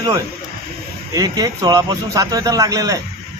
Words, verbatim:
एक एक सोळा पासून सात वेतन लागलेलं आहे.